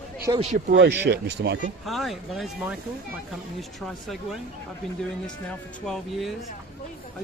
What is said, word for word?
Show us your brochure, Mister Michael. Hi, my name's Michael. My company is Tri Segway. I've been doing this now for twelve years. I